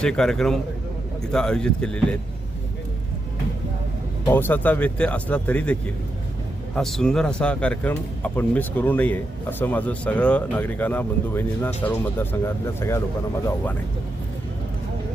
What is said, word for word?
हे कार्यक्रम इथं आयोजित केलेले आहेत। पावसाचा व्यत्यय असला तरी देखील हा सुंदर असा कार्यक्रम आपण मिस करू नये असं माझं सगळं नागरिकांना, बंधू बहिणींना, सर्व मतदारसंघातल्या सगळ्या लोकांना माझं आव्हान आहे।